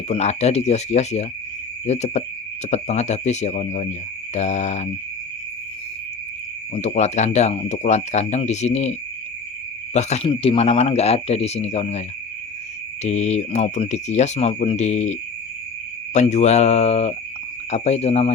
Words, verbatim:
pun ada di kios-kios ya, itu cepet cepet banget habis ya kawan-kawan ya. Dan untuk ulat kandang, untuk ulat kandang di sini bahkan di mana-mana nggak ada di sini kawan-kawan ya. Di maupun di kios maupun di penjual apa itu namanya